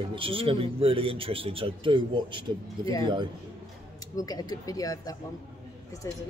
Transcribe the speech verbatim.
which is mm. going to be really interesting. So do watch the, the video. Yeah. We'll get a good video of that one because there's a